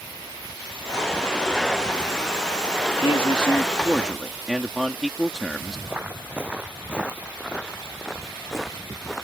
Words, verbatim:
He is received cordially and upon equal terms